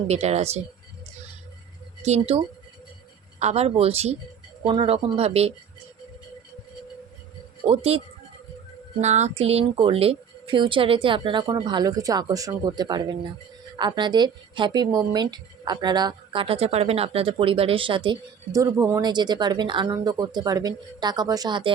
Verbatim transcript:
Better আছে। কিন্তু আবার বলছি, কোনো রকমভাবে অতীত না ক্লিন করলে ফিউচারেতে আপনারা কোনো ভালো কিছু আকর্ষণ করতে পারবেন না। আপনাদের হ্যাপি মোমেন্ট আপনারা কাটাতে পারবেন আপনাদের পরিবারের সাথে, দূর ভ্রমণে যেতে পারবেন, আনন্দ করতে পারবেন, টাকা পয়সা হাতে